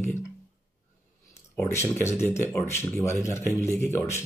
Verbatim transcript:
audition कैसे देते हैं, ऑडिशन के बारे में जानकारी मिलेगी कि ऑडिशन